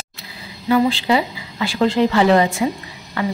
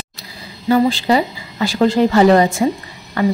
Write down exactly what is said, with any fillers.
নমস্কার, আশা করি সবাই ভালো আছেন। আমি